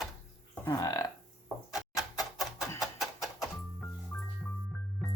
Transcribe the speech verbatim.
Uh,